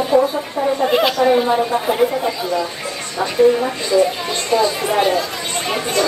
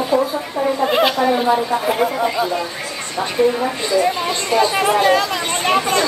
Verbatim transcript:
拘束された豚から生まれた子豚たちが麻酔なしで尻尾を切られ